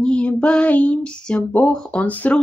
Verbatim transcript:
Не боимся, Бог, Он с